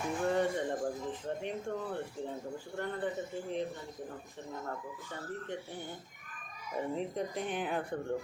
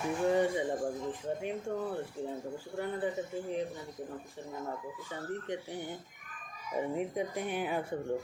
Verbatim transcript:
viewers, अल्लाह पाक विश्वास तो और उसके नाम का शुक्राना अदा करते हुए अपना वीडियो ऑफिसर में हम आपको खुश आमदीद कहते हैं और उम्मीद करते हैं आप सब लोग